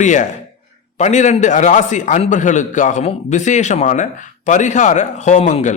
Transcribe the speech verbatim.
பனிரெண்டு ராசி அன்பர்களுக்காகவும் விசேஷமான பரிகார ஹோமங்கள்.